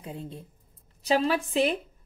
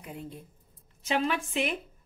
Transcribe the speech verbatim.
करेंगे। चम्मच से